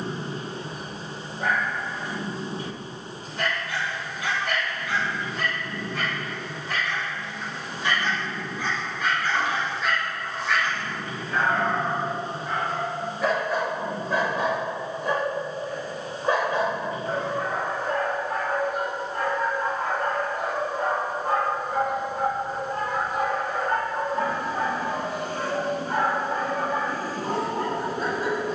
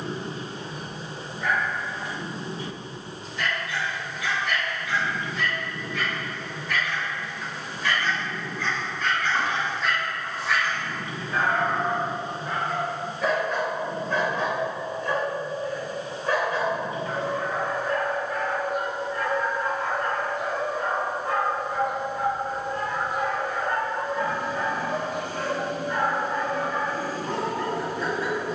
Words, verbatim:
(no speech)